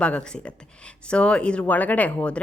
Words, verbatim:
ಭಾಗಕ್ಕೆ ಸಿಗುತ್ತೆ. ಸೊ ಇದ್ರ ಒಳಗಡೆ ಹೋದರೆ